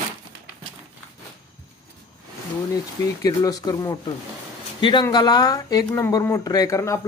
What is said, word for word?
दोन H P Kirloskar motor. ही रंगाला एक नंबर मोटर आहे, कारण आपला